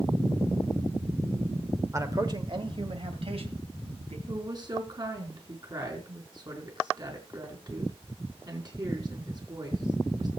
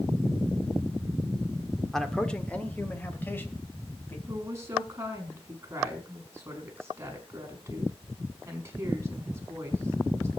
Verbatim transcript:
On approaching any human habitation, "Who was so kind," he cried with a sort of ecstatic gratitude, and tears in his voice.